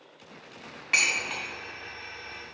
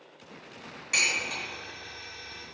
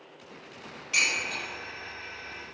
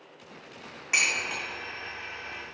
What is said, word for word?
(no speech)